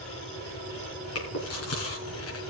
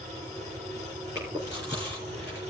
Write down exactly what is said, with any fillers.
(no speech)